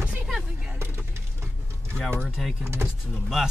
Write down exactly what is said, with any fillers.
Yeah, we're taking this to the bus.